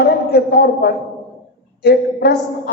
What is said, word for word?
उदाहरण के तौर पर एक प्रश्न